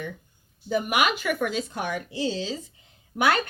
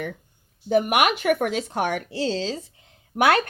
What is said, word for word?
The mantra for this card is, my